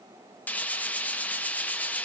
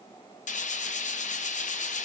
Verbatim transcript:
(no speech)